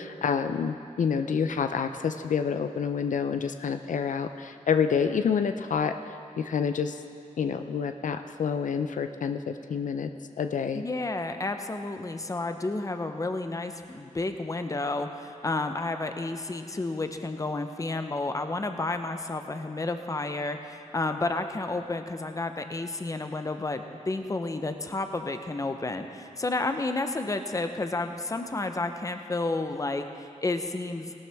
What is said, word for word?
Um, you know, do you have access to be able to open a window and just kind of air out every day? Even when it's hot, you kinda just, you know, let that flow in for ten to fifteen minutes a day. Yeah, absolutely. So I do have a really nice big window. Um, I have an A C too, which can go in fan mode. I want to buy myself a humidifier, uh, but I can't open because I got the A C in the window. But thankfully, the top of it can open. So that I mean, that's a good tip because I'm sometimes I can feel like it seems